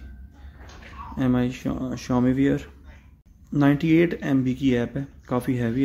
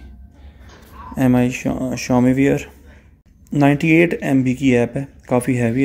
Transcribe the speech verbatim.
M आई Xiaomi Wear ninety eight M B की app है, काफ़ी हैवी